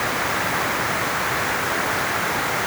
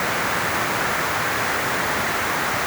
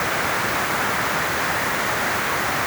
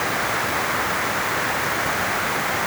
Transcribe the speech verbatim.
(no speech)